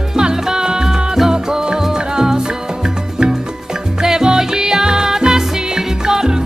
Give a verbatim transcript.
(no speech)